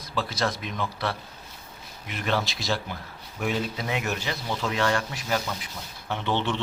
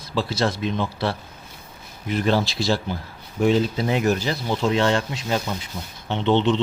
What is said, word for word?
Bakacağız bir nokta yüz gram çıkacak mı? Böylelikle ne göreceğiz? Motor yağ yakmış mı yakmamış mı? Hani doldurduğu